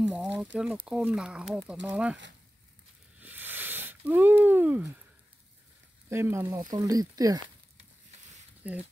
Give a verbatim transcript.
mỏ cái là con nà ho tao nó nè đây mà nó to lít tiền